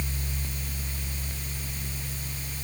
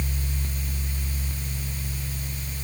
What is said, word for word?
(no speech)